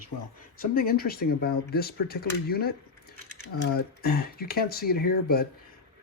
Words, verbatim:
as well. Something interesting about this particular unit, uh, you can't see it here, but